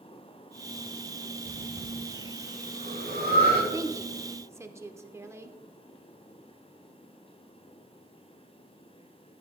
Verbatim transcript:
Thank you, said Jude severely.